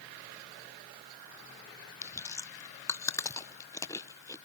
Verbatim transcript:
(no speech)